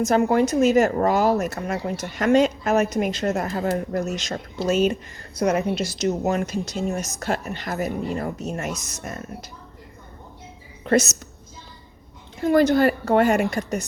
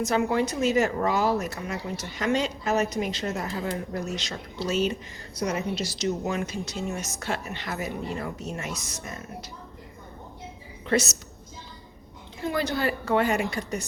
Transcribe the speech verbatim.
So I'm going to leave it raw, like I'm not going to hem it. I like to make sure that I have a really sharp blade so that I can just do one continuous cut and have it, you know, be nice and crisp. I'm going to go ahead and cut this